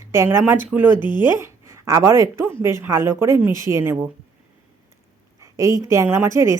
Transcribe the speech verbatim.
ট্যাংরা মাছগুলো দিয়ে আবারও একটু বেশ ভালো করে মিশিয়ে নেব। এই ট্যাংরা মাছের